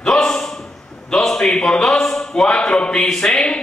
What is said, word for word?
dos, dos pi por dos, cuatro pi sin